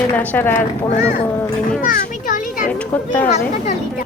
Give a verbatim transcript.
Train আসার আর পনেরো minute wait করতে হবে।